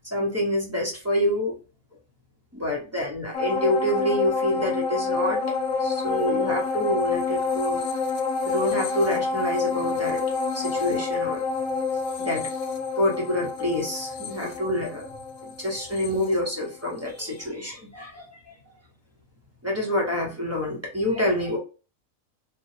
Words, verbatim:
something is best for you, but then intuitively you feel that it is not, so you have to let it go. You don't have to rationalize about that situation or that particular place. You have to le- just remove yourself from that situation. That is what I have learned. You tell me.